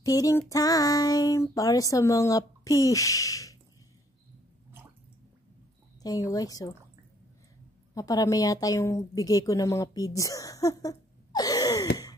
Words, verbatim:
Feeding time para sa mga fish. Thank you guys. So, naparami yata yung bigay ko ng mga feeds.